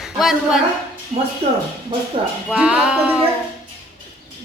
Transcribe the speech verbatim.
One one मस्त मस्त.